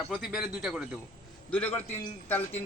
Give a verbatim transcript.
প্রতি বেড়ে দুইটা করে দেবো, দুইটা করে তিন, তাহলে তিন